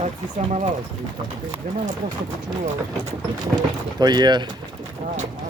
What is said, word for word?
Це сама лава стоїть. Для мене просто почула. То є. А, а